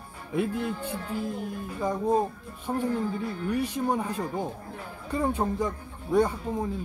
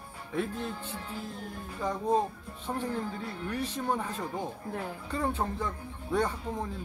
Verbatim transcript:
에이디에이치디라고 선생님들이 의심은 하셔도 네. 그럼 정작 왜 학부모님